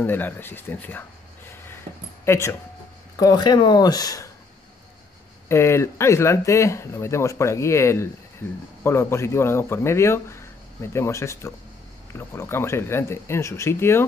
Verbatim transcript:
de la resistencia. Hecho. Cogemos el aislante, lo metemos por aquí, el, el polo positivo lo metemos por medio, metemos esto, lo colocamos el aislante en su sitio.